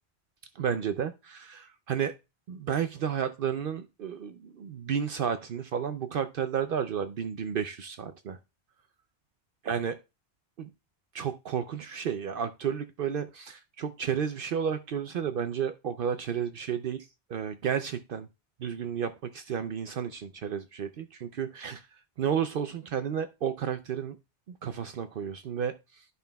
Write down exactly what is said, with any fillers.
Bence de. Hani belki de hayatlarının e, bin saatini falan bu karakterlerde harcıyorlar. Bin, bin beş yüz saatine. Yani çok korkunç bir şey ya. Aktörlük böyle çok çerez bir şey olarak görülse de bence o kadar çerez bir şey değil. Ee, gerçekten düzgün yapmak isteyen bir insan için çerez bir şey değil. Çünkü ne olursa olsun kendine o karakterin kafasına koyuyorsun ve